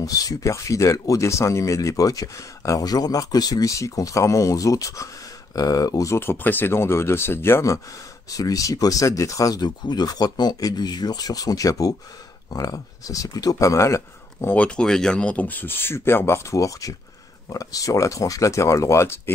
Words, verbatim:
super fidèle au dessin animé de l'époque. Alors je remarque que celui-ci, contrairement aux autres euh, aux autres précédents de, de cette gamme, celui-ci possède des traces de coups, de frottement et d'usure sur son capot. Voilà, ça c'est plutôt pas mal. On retrouve également donc ce superbe artwork, voilà, sur la tranche latérale droite et